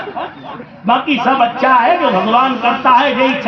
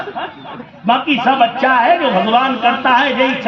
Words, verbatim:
बाकी सब अच्छा है, जो भगवान करता है यही